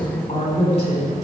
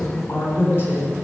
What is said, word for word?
Controversy.